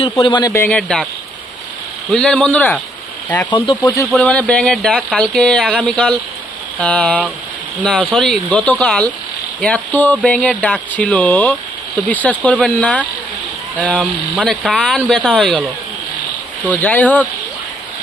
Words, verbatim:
প্রচুর পরিমাণে ব্যাঙের ডাক, বুঝলেন বন্ধুরা। এখন তো প্রচুর পরিমাণে ব্যাঙের ডাক। কালকে আগামীকাল না সরি গতকাল এত ব্যাঙের ডাক ছিল তো বিশ্বাস করবেন না, মানে কান ব্যথা হয়ে গেল। তো যাই হোক,